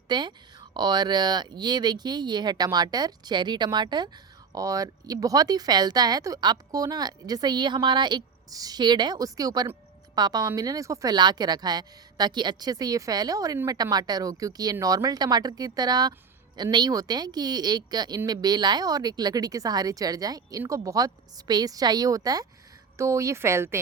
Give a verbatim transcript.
सकते हैं। और ये देखिए ये है टमाटर, चेरी टमाटर, और ये बहुत ही फैलता है, तो आपको ना जैसे ये हमारा एक शेड है उसके ऊपर पापा मम्मी ने ना इसको फैला के रखा है ताकि अच्छे से ये फैले और इनमें टमाटर हो, क्योंकि ये नॉर्मल टमाटर की तरह नहीं होते हैं कि एक इनमें बेल आए और एक लकड़ी के सहारे चढ़ जाए। इनको बहुत स्पेस चाहिए होता है तो ये फैलते हैं।